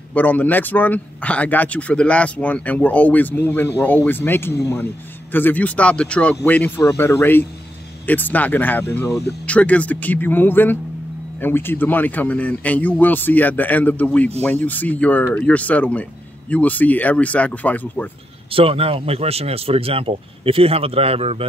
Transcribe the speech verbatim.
But on the next run, I got you for the last one, and we're always moving. We're always making you money. Because if you stop the truck waiting for a better rate, it's not going to happen. So the trick is to keep you moving, and we keep the money coming in. And you will see at the end of the week, when you see your, your settlement, you will see every sacrifice was worth it. So now my question is, for example, if you have a driver that